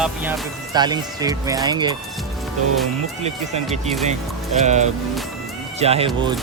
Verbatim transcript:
आप यहाँ पे टालिंग स्ट्रीट में आएंगे तो मुख्तलिफ़ किस्म की चीज़ें, चाहे वो